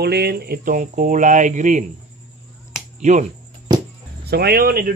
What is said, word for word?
Ulin itong kulay green. Yun. So ngayon,